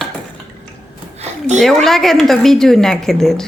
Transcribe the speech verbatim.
એવું લાગે ને તો બીજું નાખી દેજો.